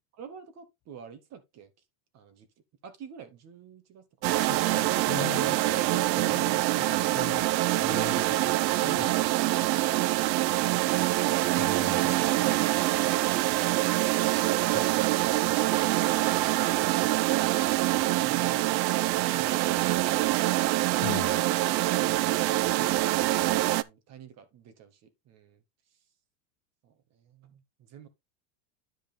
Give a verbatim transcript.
ワールドカップはあれいつだっけ？あの時期、秋ぐらい、じゅういちがつとか。退任とか出ちゃうし、うん。そうね。全部